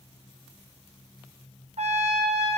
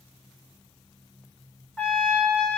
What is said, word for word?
(no speech)